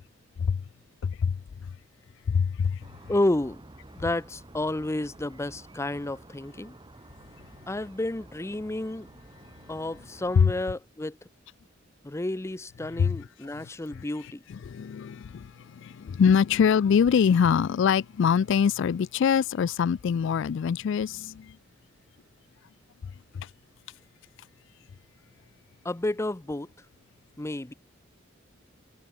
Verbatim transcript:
Oh, that's always the best kind of thinking. I've been dreaming of somewhere with really stunning natural beauty. Natural beauty, huh? Like mountains or beaches or something more adventurous? A bit of both, maybe.